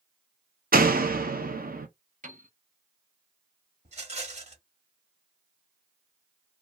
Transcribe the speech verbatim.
(no speech)